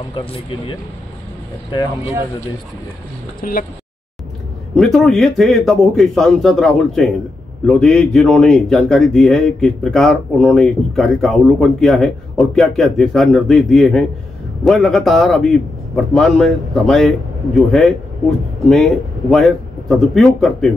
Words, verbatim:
काम करने के लिए तय हम लोग ने निर्देश दिए। मित्रों, ये थे दमोह के सांसद राहुल सिंह लोधी, जिन्होंने जानकारी दी है किस प्रकार उन्होंने इस कार्य का अवलोकन किया है और क्या क्या दिशा निर्देश दिए हैं। वह लगातार अभी वर्तमान में समय जो है उसमें वह सदुपयोग करते हुए